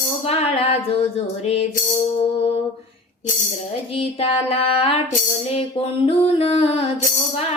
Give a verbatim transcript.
ओ बाळा जो जो रे जो, इंद्रजिताला ठेवले कोंडून जो बाळा